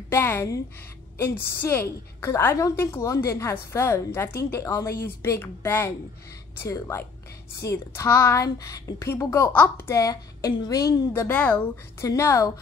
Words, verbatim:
Ben, and C. Because I don't think London has phones. I think they only use Big Ben to, like, see the time. And people go up there and ring the bell to know